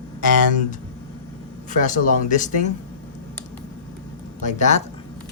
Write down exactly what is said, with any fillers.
and press along this thing like that.